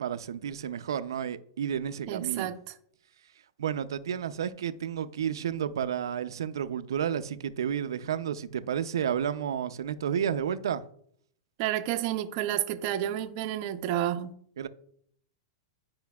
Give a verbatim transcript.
para sentirse mejor, ¿no? Ir en ese camino. Exacto. Bueno, Tatiana, sabes que tengo que ir yendo para el Centro Cultural, así que te voy a ir dejando. Si te parece, hablamos en estos días de vuelta. Claro que sí, Nicolás, que te vaya muy bien en el trabajo. Gracias.